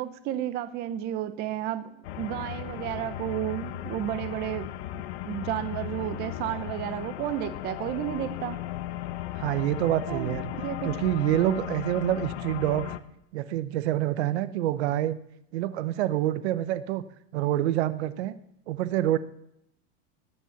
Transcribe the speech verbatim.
Dogs के लिए काफ़ी एनजीओ होते हैं। अब गाय वगैरह को, वो बड़े बड़े जानवर जो होते हैं, सांड वगैरह को कौन देखता है? कोई भी नहीं देखता। हाँ ये तो बात सही है, ये कुछ क्योंकि ये लोग ऐसे मतलब स्ट्रीट डॉग्स या फिर जैसे आपने बताया ना कि वो गाय, ये लोग हमेशा रोड पे हमेशा, एक तो रोड भी जाम करते हैं, ऊपर से रोड